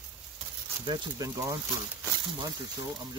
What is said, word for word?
The vetch has been gone for two months or so. I'm just